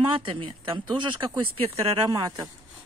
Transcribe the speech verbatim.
Ароматами. Там тоже ж какой спектр ароматов.